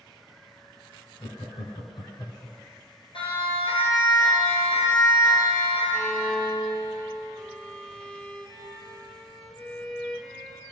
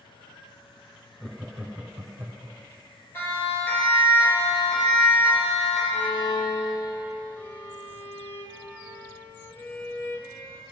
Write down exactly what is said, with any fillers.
(no speech)